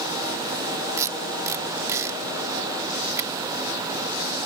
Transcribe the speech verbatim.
(no speech)